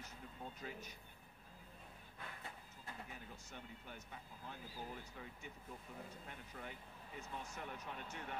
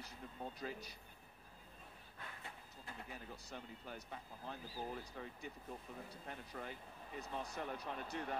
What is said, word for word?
of Modric. Tottenham again have got so many players back behind the ball, it's very difficult for them to penetrate. Here's Marcelo trying to do that.